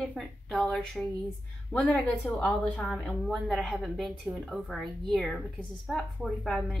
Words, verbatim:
different Dollar Trees. One that I go to all the time and one that I haven't been to in over a year because it's about forty-five minutes